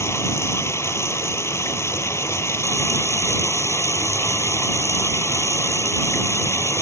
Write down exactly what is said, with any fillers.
(no speech)